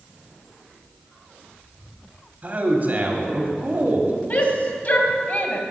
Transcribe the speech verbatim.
Hotel, of course. mister Peanut.